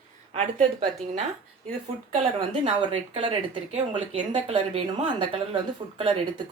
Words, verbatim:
அடுத்தது பார்த்தீங்கன்னா இது ஃபுட் கலர் வந்து நான் ஒரு ரெட் கலர் எடுத்திருக்கேன். உங்களுக்கு எந்த கலர் வேணுமோ அந்த கலரில் வந்து ஃபுட் கலர் எடுத்துக்கோ.